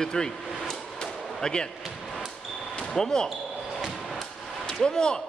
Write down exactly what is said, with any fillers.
Two, three. Again. One more. One more.